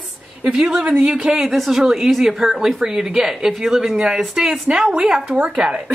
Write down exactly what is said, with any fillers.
If you live in the U K, this is really easy apparently for you to get. If you live in the United States, now we have to work at it.